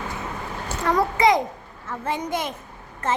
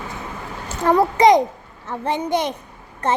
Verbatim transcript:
നമുക്ക് അവൻ്റെ കൈ